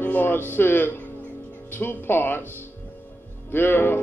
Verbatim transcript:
The Lord said two parts. There